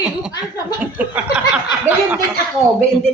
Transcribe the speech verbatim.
Ganyan din ako, ganyan din